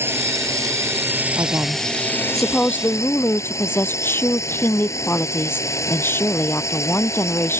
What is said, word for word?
Again, suppose the ruler to possess true kingly qualities, then surely after one generation